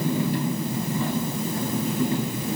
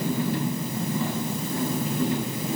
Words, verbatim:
(no speech)